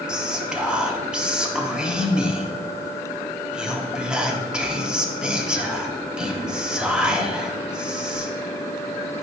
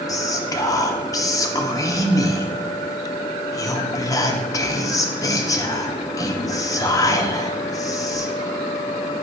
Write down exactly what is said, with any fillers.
Stop screaming. Your blood tastes better in silence.